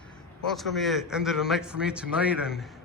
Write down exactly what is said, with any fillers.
Well, it's gonna be the end of the night for me tonight, and